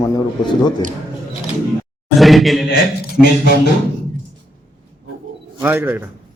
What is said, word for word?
मान्यवर उपस्थित होते केलेले आहेत मेज बांधून. हा इकडे इकडे